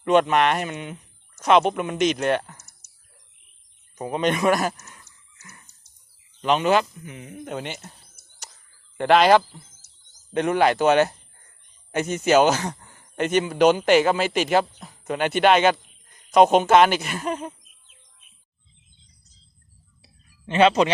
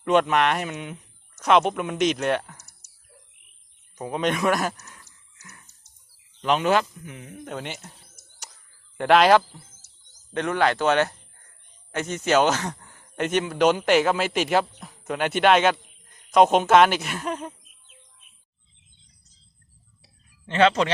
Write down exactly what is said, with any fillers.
ลวดมาให้มันเข้าปุ๊บแล้วมันดีดเลยอะผมก็ไม่รู้นะลองดูครับแต่วันนี้จะได้ครับได้ลุ้นหลายตัวเลยไอที่เสียวไอที่โดนเตะก็ไม่ติดครับส่วนไอที่ได้ก็เข้าโครงการอีกนี่ครับผล